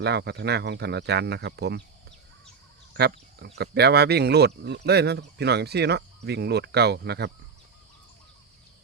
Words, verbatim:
เล่าพัฒนาของท่านอาจารย์นะครับผมครับกับแปลว่าวิ่งลูดเลยนะพี่น้องซี่เนาะวิ่งลูดเก่านะครับ